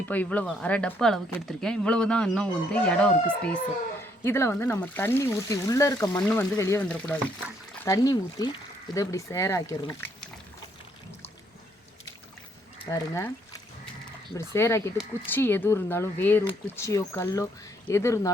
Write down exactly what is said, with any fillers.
இப்போ இவ்வளவு அரை டப்பு அளவுக்கு எடுத்திருக்கேன். இவ்வளவு தான் இன்னும் வந்து இடம் இருக்குது, ஸ்பேஸு. இதில் வந்து நம்ம தண்ணி ஊற்றி, உள்ளே இருக்க மண் வந்து வெளியே வந்துடக்கூடாது. தண்ணி ஊற்றி இதை இப்படி சேராக்கிடணும். பாருங்கள், இப்படி சேராக்கிட்டு குச்சி எது இருந்தாலும், வேறு குச்சியோ கல்லோ எது இருந்தாலும்